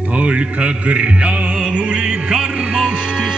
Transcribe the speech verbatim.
Только грянули гармошки